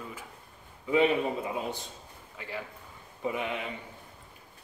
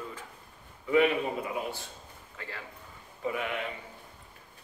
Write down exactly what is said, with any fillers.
food. We will have one with adults again, but um,